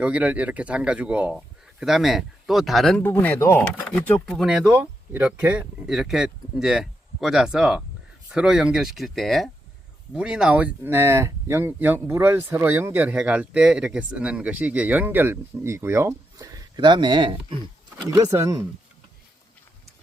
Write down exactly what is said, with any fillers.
여기를 이렇게 잠가주고, 그 다음에 또 다른 부분에도, 이쪽 부분에도 이렇게 이렇게 이제 꽂아서 서로 연결시킬 때 물이 나오, 네, 연, 연, 물을 서로 연결해 갈 때 이렇게 쓰는 것이 이게 연결이고요. 그 다음에 이것은